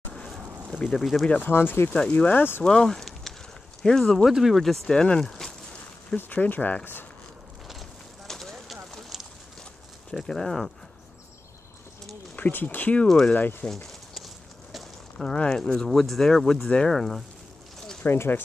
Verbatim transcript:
w w w dot pondscape dot u s. Well, here's the woods we were just in, and here's the train tracks. Check it out. Pretty cool, I think. Alright, there's woods there, woods there, and the train tracks